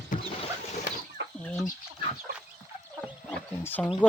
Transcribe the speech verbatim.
Ayan. Ating sanggol.